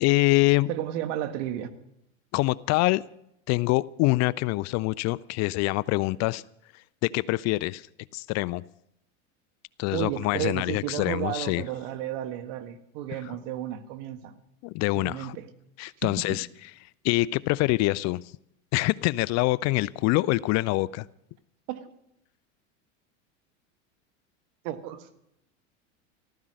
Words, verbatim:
Eh, No sé cómo se llama la trivia. Como tal, tengo una que me gusta mucho que se llama Preguntas de qué prefieres, extremo. Entonces son Uy, como extremo, escenarios sí, sí lo he extremos, jugado, sí, pero dale, dale, dale. Juguemos de una, comienza. de En una. mente. Entonces, ¿y qué preferirías tú? ¿Tener la boca en el culo o el culo en la boca?